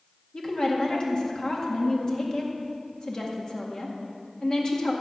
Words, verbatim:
"You can write a letter to Missus Carleton, and we will take it," suggested Sylvia, and then she told